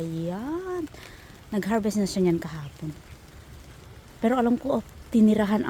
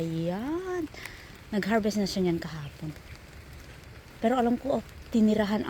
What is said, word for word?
Ayan. Nag-harvest na siya niyan kahapon. Pero alam ko, oh, tinirahan